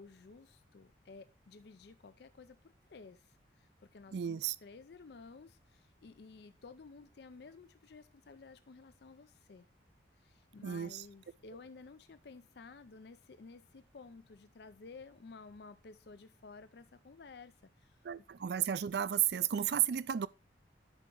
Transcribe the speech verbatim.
O justo é dividir qualquer coisa por três. Porque nós Isso. somos três irmãos e, e todo mundo tem o mesmo tipo de responsabilidade com relação a você. Mas Isso. eu ainda não tinha pensado nesse, nesse ponto de trazer uma, uma pessoa de fora para essa conversa. A conversa e ajudar vocês como facilitador.